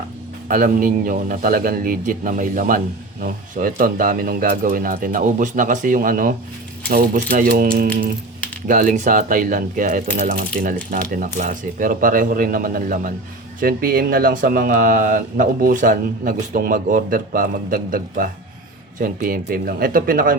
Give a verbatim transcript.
alam ninyo na talagang legit na may laman, no? So ito, ang dami nung gagawin natin. Naubos na kasi yung ano, naubos na yung galing sa Thailand, kaya ito na lang ang pinalit natin na klase. Pero pareho rin naman ang laman. So yun, P M na lang sa mga naubusan na gustong mag-order pa, magdagdag pa. So yun, P M P M lang. Ito pinaka